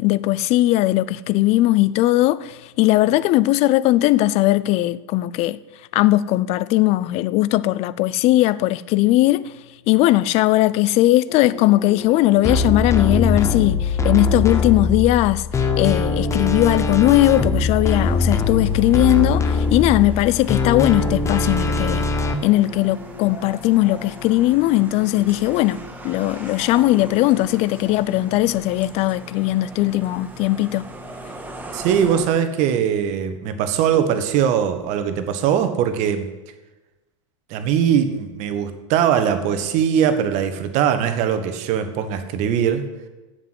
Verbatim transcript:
de poesía, de lo que escribimos y todo. Y la verdad que me puso re contenta saber que como que ambos compartimos el gusto por la poesía, por escribir. Y bueno, ya ahora que sé esto es como que dije, bueno, lo voy a llamar a Miguel a ver si en estos últimos días eh, escribió algo nuevo, porque yo había, o sea, estuve escribiendo y nada, me parece que está bueno este espacio en el que, en el que lo compartimos lo que escribimos. Entonces dije, bueno, lo, lo llamo y le pregunto, así que te quería preguntar eso, si había estado escribiendo este último tiempito. Sí, vos sabés que me pasó algo parecido a lo que te pasó a vos, porque a mí me gustaba la poesía, pero la disfrutaba, no es algo que yo me ponga a escribir.